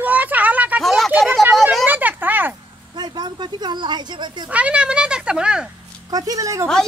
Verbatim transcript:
रोज हल्ला का हल्ला करे के बारे नहीं देखता है भाई बाप कथि के हल्ला है जे बते आगना में नहीं देखता हां कथि भेलै गो